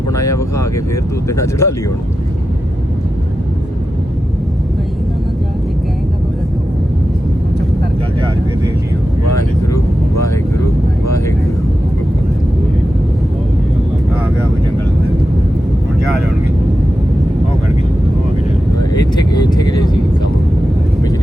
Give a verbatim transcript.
ਬਣਾਇਆ ਵਿਖਾ ਕੇ ਫੇਰ ਤੂੰ ਉੱਤੇ ਨਾ ਚੜਾ ਲਈ ਹੁਣ ਵਾਹਿਗੁਰੂ ਵਾਹਿਗੁਰੂ ਵਾਹਿਗੁਰੂ ਆ ਗਿਆ ਉਹ ਜੰਗਲ ਹੁਣ ਜਹਾਜ਼ ਆਉਣਗੇ ਉਹ ਕਰਨਗੇ ਇੱਥੇ ਇੱਥੇ ਕਿਹੜੇ ਸੀ ਕੰਮ